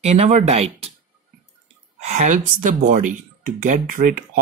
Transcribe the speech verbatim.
in our diet helps the body to get rid